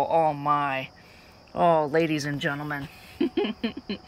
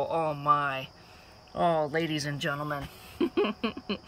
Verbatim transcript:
Oh my. Oh, ladies and gentlemen.